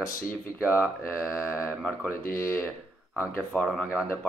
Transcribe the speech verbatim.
classifica, eh, mercoledì anche fare una grande partita